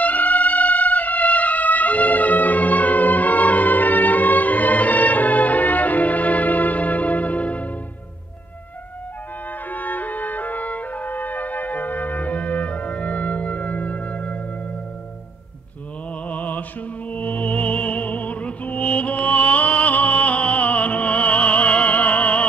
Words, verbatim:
(no speech)